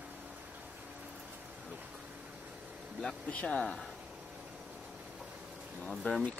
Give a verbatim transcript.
Look. Black to siya. Mga vermiculite.